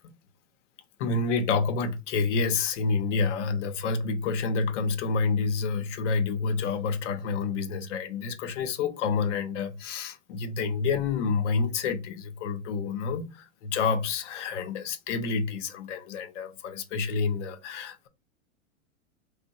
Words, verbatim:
When we talk about careers in India, the first big question that comes to mind is uh, should I do a job or start my own business, right? This question is so common, and uh, yet the Indian mindset is equal to, you know, jobs and stability sometimes, and uh, for especially in the